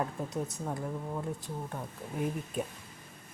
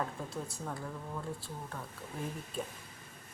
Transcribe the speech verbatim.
അടുപ്പത്ത് വെച്ച് നല്ലതുപോലെ ചൂടാക്കുക വേവിക്കുക.